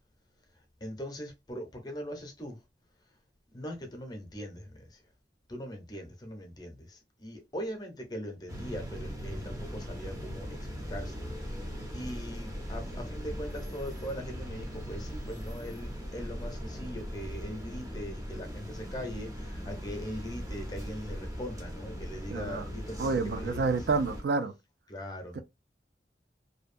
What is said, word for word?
Entonces, ¿por, ¿por qué no lo haces tú? No, es que tú no me entiendes, me decía. Tú no me entiendes, tú no me entiendes. Y obviamente que lo entendía, pero él tampoco sabía cómo explicarse. Y a, a fin de cuentas todo, toda la gente me dijo, pues sí, pues no, él es lo más sencillo que él grite y que la gente se calle, a que él grite y que alguien le responda, ¿no? Que le diga... No, oye, ¿por qué está gritando? Claro. Claro.